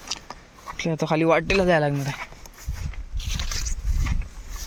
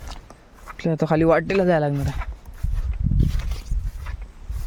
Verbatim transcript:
आता खाली वाटेला जायला लागणार आहे.